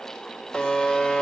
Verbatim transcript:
(no speech)